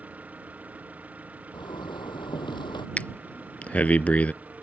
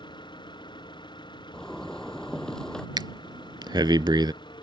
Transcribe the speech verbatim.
Heavy breathing.